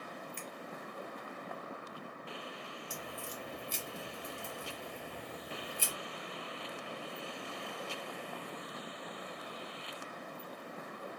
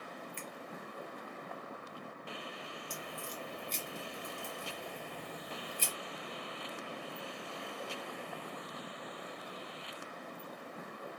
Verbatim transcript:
(no speech)